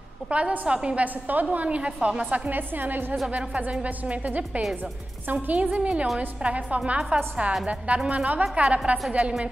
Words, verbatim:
O Plaza Shopping investe todo ano em reforma, só que nesse ano eles resolveram fazer um investimento de peso. São quinze milhões para reformar a fachada, dar uma nova cara à praça de alimentação